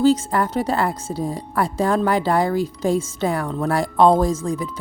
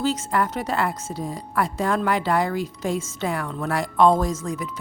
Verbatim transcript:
Weeks after the accident, I found my diary face down when I always leave it